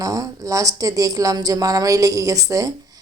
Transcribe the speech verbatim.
না, লাস্টে দেখলাম যে মারামারি লেগে গেছে।